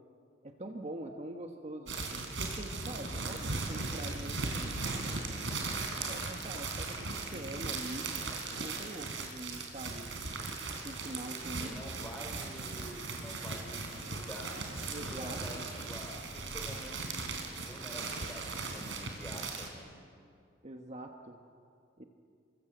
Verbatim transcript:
É tão bom, é tão gostoso. Eu pensei, cara, pode encontrar isso. Cara, só que você ama ali, não tem outro de, sabe, ensinar o que não vai, não vai mudar, mudar a sua vulnerabilidade. Exato.